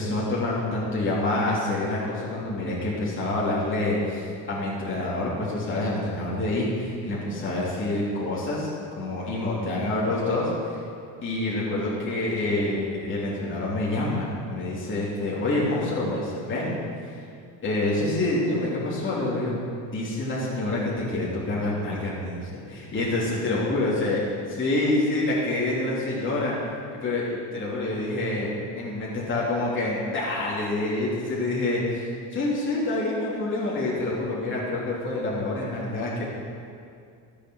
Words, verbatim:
empezó a tornar un tanto ya más seria la cosa cuando miré que empezaba a hablarle a mi entrenador, pues tú sabes, al entrenador de ahí, y le empezaba a decir cosas como, y voltean a ver los dos, y recuerdo que eh, el entrenador me llama, me dice, este, oye, monstruo, me dice, ven. Eh, sí, sí, dime, ¿qué pasó? Le digo, dice la señora que te quiere tocar las nalgas, me dice. Y entonces te lo juro, o sea, sí, sí, la que es la señora, pero te lo juro, yo dije, en mi mente estaba como que, dale, entonces le dije, sí, sí, está bien, no hay problema, le dije, te lo juro, mira, creo que fue la mejor nalgada que